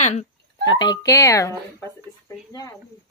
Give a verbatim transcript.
Pakai care.